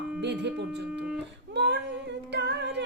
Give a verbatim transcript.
বেঁধে পর্যন্ত মনটা